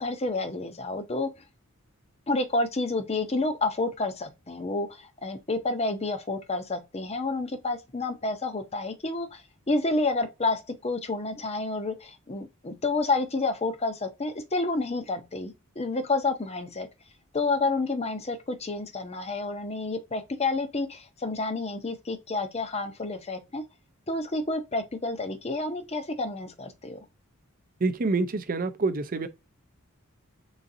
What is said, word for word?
घर से ब्याज ले जाओ तो और एक और चीज़ होती है कि लोग अफ़ोर्ड कर सकते हैं, वो अ, पेपर बैग भी अफ़ोर्ड कर सकते हैं और उनके पास इतना पैसा होता है कि वो ईज़िली अगर प्लास्टिक को छोड़ना चाहें और उम, तो वो सारी चीज़ें अफ़ोर्ड कर सकते हैं, स्टिल वो नहीं करते बिकॉज़ ऑफ माइंडसेट। तो अगर उनके माइंडसेट को चेंज करना है और उन्हें ये प्रैक्टिकैलिटी समझानी है कि इसके क्या-क्या हार्मफुल इफ़ेक्ट हैं, तो उसके कोई प्रैक्टिकल तरीके या उन्हें कैसे कन्विंस करते हो? देखिए, मेन चीज़ क्या है ना, आपको जैसे भी